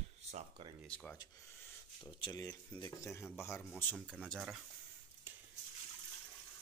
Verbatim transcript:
साफ़ करेंगे इसको आज। तो चलिए देखते हैं बाहर मौसम का नज़ारा।